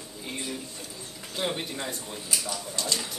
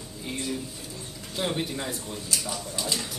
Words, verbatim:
I to je u biti najzgodnije tako raditi.